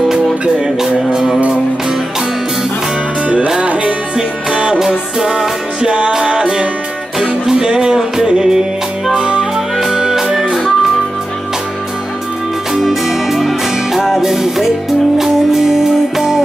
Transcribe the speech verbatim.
là hình sinh ở hồ xuân cha liền từng khi đêm đi I've been waiting